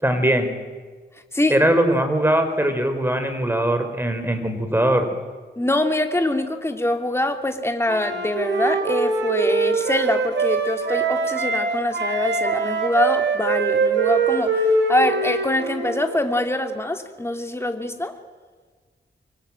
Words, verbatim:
También. Sí. Era lo que más jugaba, pero yo lo jugaba en emulador, en, en computador. No, mira que el único que yo he jugado, pues en la de verdad, eh, fue Zelda, porque yo estoy obsesionada con la saga de Zelda. Me he jugado varios, me he jugado como. A ver, eh, con el que empecé fue Majora's Mask, no sé si lo has visto.